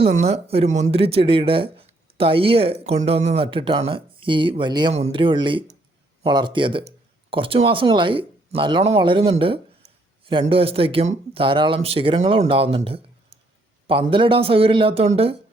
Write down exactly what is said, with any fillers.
നിന്ന് ഒരു മുന്തിരിച്ചെടിയുടെ തൈ കൊണ്ടുവന്ന് നട്ടിട്ടാണ് ഈ വലിയ മുന്തിരിവള്ളി വളർത്തിയത്. കുറച്ച് മാസങ്ങളായി നല്ലോണം വളരുന്നുണ്ട്. രണ്ട് വയസ്സത്തേക്കും ധാരാളം ശിഖരങ്ങളും ഉണ്ടാകുന്നുണ്ട്. പന്തലിടാൻ സൗകര്യമില്ലാത്തതുകൊണ്ട്